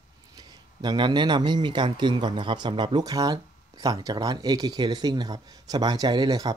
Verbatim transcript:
ดังนั้นแนะนำให้มีการกึงก่อนนะครับสำหรับลูกค้าสั่งจากร้าน เอ เค เค Racing นะครับสบายใจได้เลยครับ